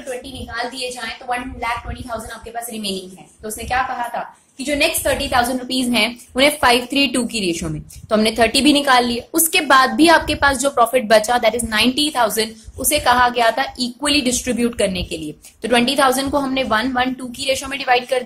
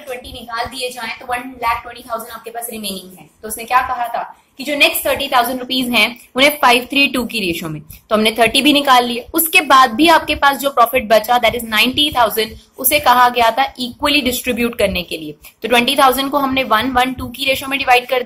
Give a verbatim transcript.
Twenty निकाल दिए जाएं तो वन लाख ट्वेंटी थाउजेंड आपके पास रिमेनिंग है। तो उसने क्या कहा था कि जो नेक्स्ट थर्टी थाउजेंड रुपीज हैं उन्हें फाइव थ्री टू की रेशियो में, तो हमने थर्टी भी निकाल लिए। उसके बाद भी आपके पास जो प्रॉफिट बचा दैट इज नाइन्टी थाउजेंड, उसे कहा गया था इक्वली डिस्ट्रीब्यूट करने के लिए। तो ट्वेंटी थाउजेंड को हमने वन वन टू की रेशियो में डिवाइड कर